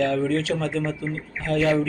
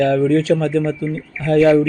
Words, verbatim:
या व्हिडिओच्या माध्यमातून हा या व्हिडिओ